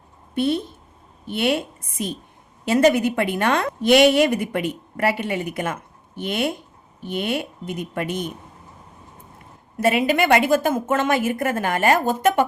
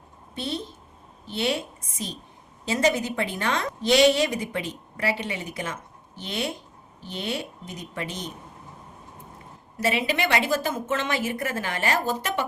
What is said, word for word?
B A C. எந்த விதிப்படினா AA விதிப்படி. பிராக்கெட்டில் எழுதிக்கலாம். ஏ ஏ விதிப்படி. இந்த ரெண்டுமே வடிவொத்த முக்கோணமாக இருக்கிறதுனால ஒத்த